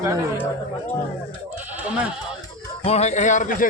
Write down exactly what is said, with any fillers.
ਹੁਣ ਹਜ਼ਾਰ ਪਿੱਛੇ